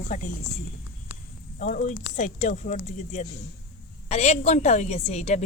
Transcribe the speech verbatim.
কাটি লিছি এখন ওই সাইডটা উপরের দিকে দিয়ে দিন আর এক ঘন্টা হয়ে গেছে এটা